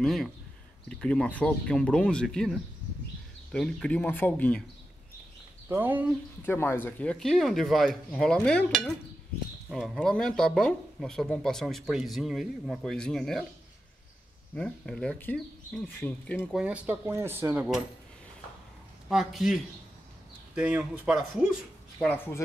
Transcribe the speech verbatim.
Também, ó, ele cria uma folga, porque é um bronze aqui, né? Então ele cria uma folguinha. Então, o que mais aqui? Aqui onde vai o rolamento, né? Ó, o rolamento tá bom. Nós só vamos passar um sprayzinho aí, uma coisinha nela, né? Ele é aqui. Enfim, quem não conhece tá conhecendo agora. Aqui tem os parafusos. Os parafusos